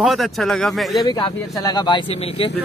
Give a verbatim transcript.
बहुत अच्छा लगा, मैं मुझे भी काफी अच्छा लगा भाई से मिलके।